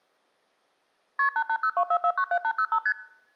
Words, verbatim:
(no speech)